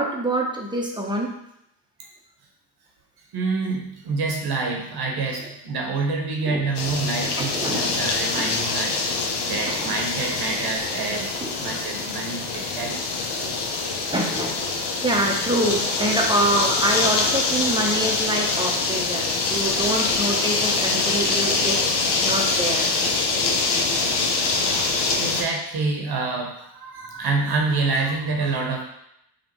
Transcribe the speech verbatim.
got this on. Mm, just life, I guess. The older we get, the more life hits us, uh, reminding us that mindset matters as much as money itself. Yeah, true. And uh, I also think money is like oxygen. You don't notice it until you it's not there. Exactly. Uh, I'm, I'm realizing that a lot of